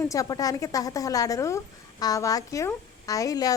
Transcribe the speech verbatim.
చెప్పడానికి తహతహలాడరు. ఆ వాక్యం ఐ లవ్